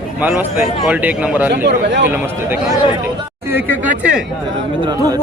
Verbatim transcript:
माल मस्त आहे, क्वालिटी एक नंबर आली, मस्त आहे, एक नंबर क्वालिटी. मित्रांनो